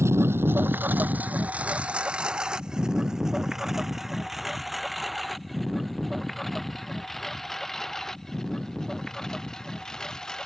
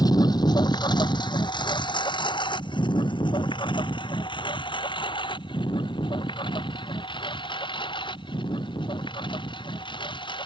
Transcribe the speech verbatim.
(no speech)